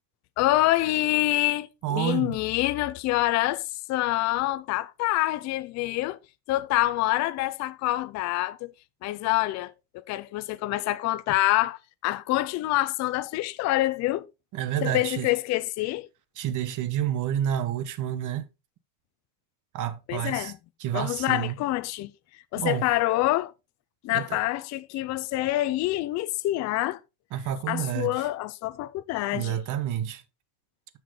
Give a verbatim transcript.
Oi, Oi, menino, que horas são? Tá tarde, viu? Tu tá uma hora dessa acordado, mas olha, eu quero que você comece a contar a continuação da sua história, viu? é Você verdade, pensa que eu te, esqueci? te deixei de molho na última, né? Pois é. Rapaz, que Vamos lá, me vacilo. conte. Você Bom, parou na eu ta- parte que você ia iniciar na a faculdade, sua, a sua faculdade. exatamente.